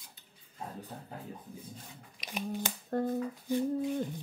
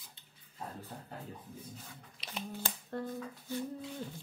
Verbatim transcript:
Tak bisa, tak bisa sendiri.